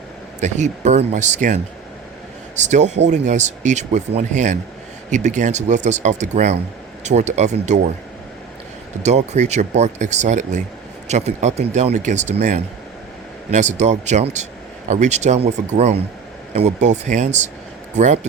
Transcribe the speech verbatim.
The heat burned my skin. Still holding us each with one hand, he began to lift us off the ground toward the oven door. The dog creature barked excitedly, jumping up and down against the man. And as the dog jumped, I reached down with a groan and with both hands grabbed the